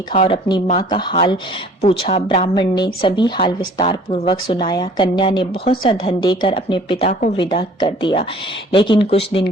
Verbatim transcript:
देखा और अपनी माँ का हाल पूछा। ब्राह्मण ने सभी हाल विस्तार पूर्वक सुनाया। कन्या ने बहुत सा धन देकर अपने पिता को विदा कर दिया, लेकिन कुछ दिन